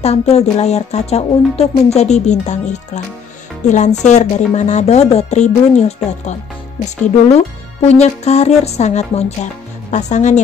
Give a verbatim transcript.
tampil di layar kaca untuk menjadi bintang iklan. Dilansir dari manado dot tribunnews dot com, meski dulu punya karir sangat moncer, pasangan yang